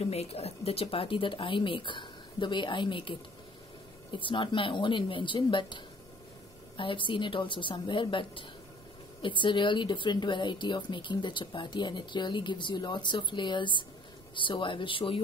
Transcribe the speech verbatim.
to make uh, the chapati that I make, the way I make it. It's not my own invention, but I have seen it also somewhere, but it's a really different variety of making the chapati, and it really gives you lots of layers. So I will show you